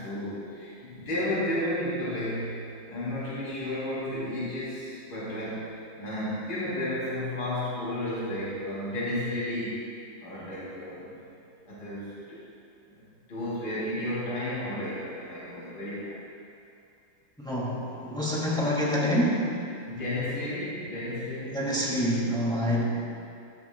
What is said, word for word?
So there were there were people like I'm not really sure about their ages, but uh, uh, you know there were some fast bowlers like uh, Dennis Lilly or like uh, others. Those were in your time, or like uh, you were very young. No. Once again, come again the name? Dennis Lilly, Dennis Lilly. Dennis Lee. No, I